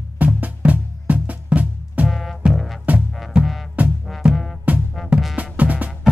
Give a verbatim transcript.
(no speech)